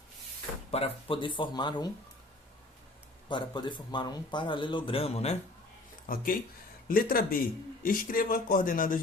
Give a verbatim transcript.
para poder formar um para poder formar um paralelogramo, né? Ok? Letra B. Escreva coordenadas